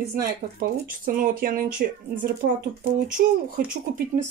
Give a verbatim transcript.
Не знаю, как получится. Но вот я нынче зарплату получу. Хочу купить мясо.